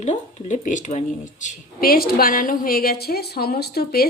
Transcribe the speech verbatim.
এগুলো তুলে পেস্ট বানিয়ে নিচ্ছি। পেস্ট বানানো হয়ে গেছে, সমস্ত পেস্ট